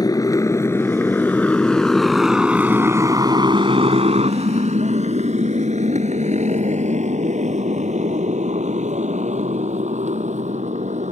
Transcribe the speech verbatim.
(no speech)